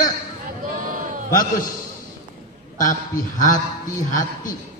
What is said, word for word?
Bagus. Tapi hati-hati.